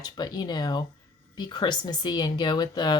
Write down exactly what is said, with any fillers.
but you know, be Christmassy and go with the